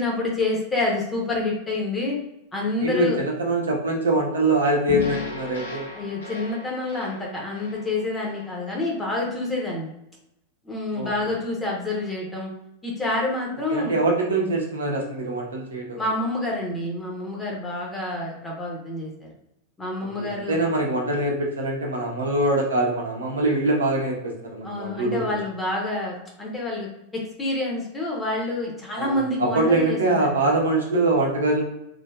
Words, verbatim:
చిన్నప్పుడు చేస్తే అది సూపర్ హిట్ అయింది. మీరు అందరూ మీ చిన్నతనం నుంచి అప్పటినుంచే వంటల్లో ఆరితేరినట్టున్నారైతే. అయ్యో! చిన్నతనంలో అంత క అంత చేసేదాన్ని కాదు గానీ, బాగా చూసేదాన్ని. హ్మ్. బాగా ఓకే. చూసి అబ్జర్వ్ జేయటం. ఈ చారు మాత్రం ఓకే. అంటే ఎవరి దగ్గర నుంచి నేర్చుకున్నారసలు మీరు వంటలు చేయడం? మా అమ్మమ్మ గారండి. మా అమ్మమ్మ గారు బాగా ప్రభావితం జేశారు. మా అమ్మమ్మ ఓకే. గారు ఎంతైనా మనకి వంటలు నేర్పించాలంటే మన అమ్మలు గూడా కాదు. మన అమ్మమ్మలు వీళ్ళే బాగా నేర్పిస్తారు మనకు అవును. వంటల అంటే గురించి. వాళ్ళు బాగా అంటే వాళ్ళు ఎక్స్‌పీరియన్స్‌డ్ వాళ్ళు చాలా అవును. మందికి అప్పట్లో వంటలు ఏంటంటే ఆ చేసేవారు. పాత మనుషులు వంటగదులు